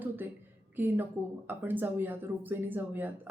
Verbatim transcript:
होते की नको आपण जाऊयात, रोपवेने जाऊयात,